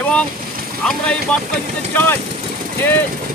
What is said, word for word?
এবং আমরা এই বার্তা দিতে চাই যে